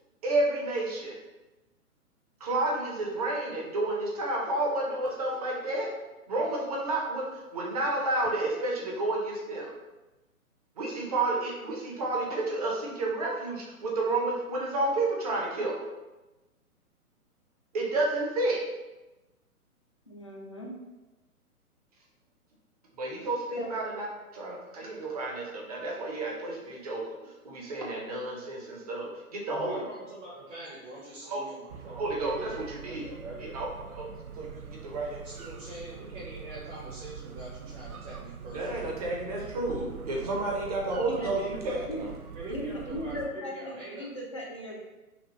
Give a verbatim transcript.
Every nation. Claudius is reigning during this time. Paul wasn't doing stuff like that. Romans would not would, would not allow that, especially to go against them. We see Paul in we see Paul in picture of seeking refuge with the Romans when his own people trying to kill him. It doesn't fit. Mm-hmm. But he's so spit about it, not trying. I need to go find that stuff. Now, that's why you got to question P H O who be saying that nonsense and stuff. Get the Holy Ghost. I'm talking about the body, bro. I'm just saying. Holy Ghost, that's what you need. You know, so you can get the right answer. You know what I'm saying? We can't even have a conversation without you trying to attack me personally. That ain't attacking, that's true. If somebody ain't got the Holy Ghost, you can't. You just